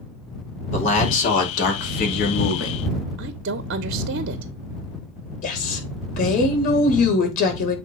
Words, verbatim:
The lad saw a dark figure moving. I don't understand it. Yes, they know you, Ejaculate